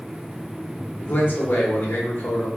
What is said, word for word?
glance away when the agricultural